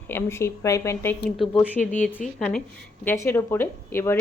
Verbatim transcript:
আমি সেই ফ্রাই প্যানটাই কিন্তু বসিয়ে দিয়েছি এখানে গ্যাসের ওপরে। এবারে